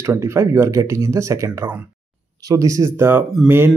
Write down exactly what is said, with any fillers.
twenty-five you are getting in the second round. So this is the main